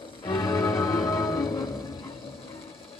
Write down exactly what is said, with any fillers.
(no speech)